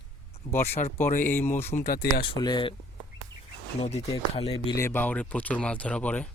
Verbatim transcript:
বর্ষার পরে এই মৌসুমটাতে আসলে নদীতে, খালে, বিলে, বাওরে প্রচুর মাছ ধরা পড়ে।